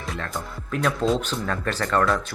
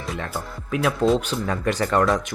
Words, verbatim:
ഇല്ല കേട്ടോ. പിന്നെ പോപ്സും നഗ്ഗറ്റ്സൊക്കെ അവിടെ